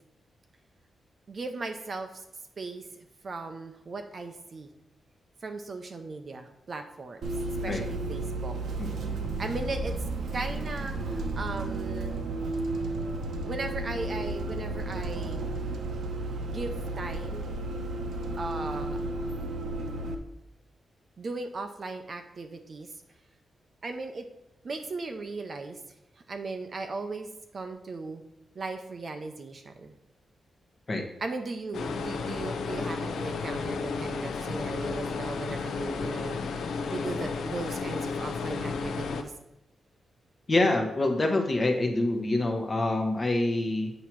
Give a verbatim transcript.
give myself space from what I see from social media platforms, especially right. Facebook. I mean, it, it's kind of um, whenever I, I whenever I give time uh, doing offline activities, I mean, it makes me realize. I mean, I always come to life realization. Right. I mean, do you do, do you do you happen to encounter that kind of scenario as well whenever you you know you do the, those kinds of offline activities? Yeah, well, definitely I, I do. You know, um, I